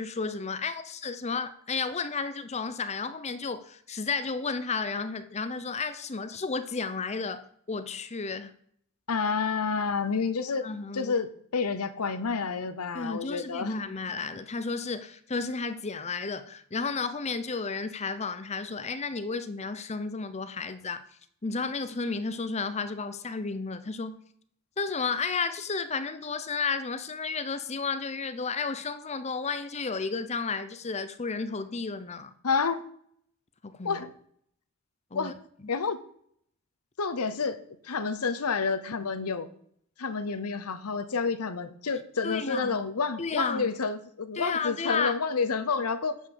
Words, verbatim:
说什么，哎，是什么？哎呀，问他他就装傻，然后后面就实在就问他了，然后他然后他说，哎，是什么？这是我捡来的，我去，啊，明明就是就嗯。是被人家拐卖来的吧？对，我觉得。就是被拐卖来的。他说是他说是他捡来的，然后呢，后面就有人采访他说：“哎，那你为什么要生这么多孩子啊？”你知道那个村民他说出来的话就把我吓晕了。他说：“说什么？哎呀，就是反正多生啊，什么生的越多，希望就越多。哎，我生这么多，万一就有一个将来就是出人头地了呢，啊，好恐怖，哇好恶哇，心。”然后重点是他们生出来的，他们有，他们也没有好好的教育他们，就真的是那对呀，种望对呀，望女成对呀，望子对呀。成龙，望女成凤，然后